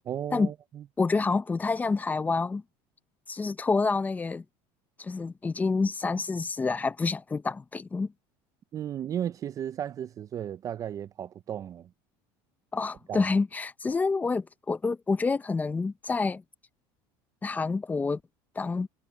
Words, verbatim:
但哦，我觉得好像不太像台湾，就是拖到那个就是已经三四十了还不想去当兵。嗯，因为其实三四十岁了，大概也跑不动了，哦，对，但只是我也我我我觉得可能在韩国当